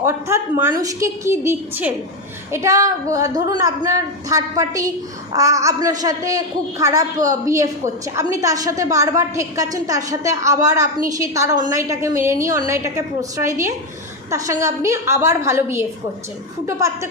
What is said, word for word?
অর্থাৎ মানুষকে কি দিচ্ছেন, এটা ধরুন আপনার থার্ড পার্টি আপনার সাথে খুব খারাপ বিহেভ করছে, আপনি তার সাথে বারবার ঠেক্কাচ্ছেন, তার সাথে আবার আপনি সেই তার অন্যায়টাকে মেনে নিয়ে অন্যায়টাকে প্রশ্রয় দিয়ে তার সঙ্গে আপনি আবার ভালো বিহেভ করছেন। ফুটো পাততে